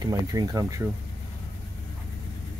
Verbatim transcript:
My dream come true.